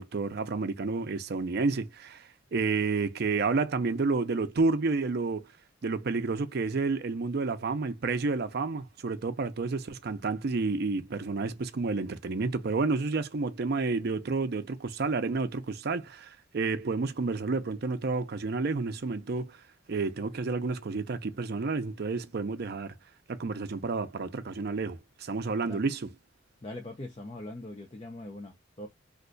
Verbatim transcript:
autor afroamericano-estadounidense, eh, que habla también de lo, de lo turbio y de lo, de lo peligroso que es el, el mundo de la fama, el precio de la fama, sobre todo para todos estos cantantes y, y personajes pues como del entretenimiento. Pero bueno, eso ya es como tema de, de otro, de otro costal, arena de otro costal. Eh, podemos conversarlo de pronto en otra ocasión, Alejo. En este momento eh, tengo que hacer algunas cositas aquí personales, entonces podemos dejar la conversación para, para otra ocasión, Alejo. Estamos hablando, ¿listo? Dale, papi, estamos hablando. Yo te llamo de una. Top.